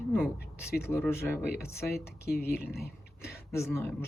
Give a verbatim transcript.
Ну, світло-рожевий, а цей такий вільний. Не знаю,